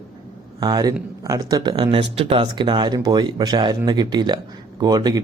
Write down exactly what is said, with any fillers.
ആര്യൻ അടുത്ത നെക്സ്റ്റ് ടാസ്കിൽ ആര്യൻ പോയി, പക്ഷെ ആര്യന് കിട്ടിയില്ല, ഗോൾഡ് കിട്ടി.